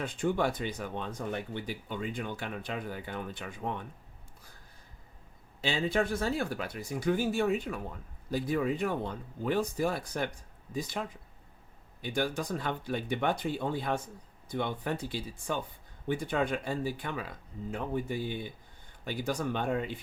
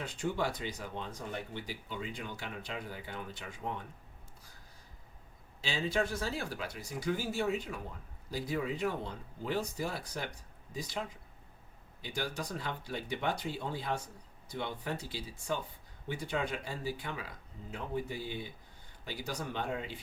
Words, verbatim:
charge two batteries at once, so like with the original Canon charger I can only charge one. And it charges any of the batteries, including the original one. Like the original one will still accept this charger. It do doesn't have, like the battery only has to authenticate itself with the charger and the camera, not with the, like it doesn't matter if